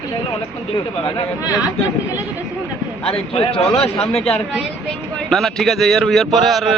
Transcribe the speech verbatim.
আরে চলো সামনে কি আর না না ঠিক আছে এর এর পরে আর